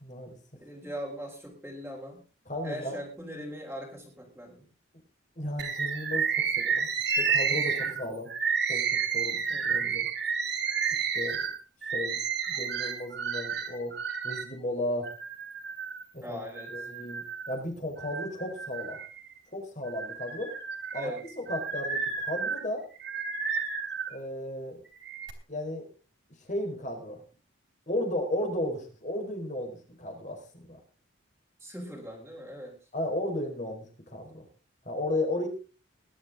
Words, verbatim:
Maalesef. Benim cevabım az çok belli ama. Kanka ben Erşen Kuneri mi Arka Sokaklar mı? yani Cem Yılmaz'ı çok severim. Ve kadro da çok sağlam. Şevket Çorum, Hı hı. Çorumlu. İşte şey Cem Yılmaz'ın da o Ezgi Mola, efendim Aa, evet. söyleyeyim. Ya bir ton kadro çok sağlam. Çok sağlam bir kadro. Arka Evet. sokaklardaki kadro da eee, yani şey bir kadro. Orada orada oluşmuş. Orada ünlü olmuş bir kadro aslında. Sıfırdan değil mi? Evet. Ha, orada ünlü olmuş bir kadro. Ha, oraya orayı